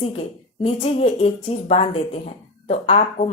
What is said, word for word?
के नीचे ये एक चीज बांध देते हैं तो आपको